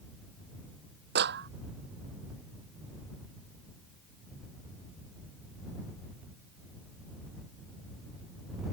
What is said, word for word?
(no speech)